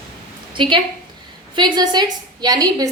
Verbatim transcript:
ठीक है. Fixed assets यानी